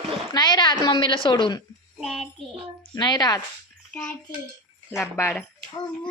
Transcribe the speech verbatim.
नाही राहत मम्मीला सोडून, नाही राहत लबाड.